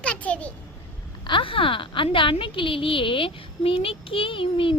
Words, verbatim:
ஆஹா, அந்த அன்னைக்கிளியிலேயே மினிக்கி மினி